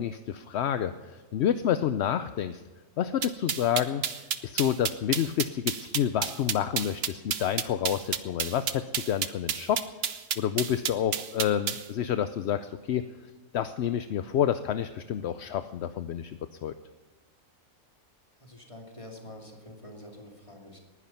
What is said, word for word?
nächste Frage. Wenn du jetzt mal so nachdenkst, was würdest du sagen, ist so das mittelfristige Ziel, was du machen möchtest mit deinen Voraussetzungen? Was hättest du gern für einen Job? Oder wo bist du auch ähm, sicher, dass du sagst, okay, das nehme ich mir vor, das kann ich bestimmt auch schaffen, davon bin ich überzeugt. Also ich danke dir erstmal, das ist auf jeden Fall eine sehr tolle Frage. Ich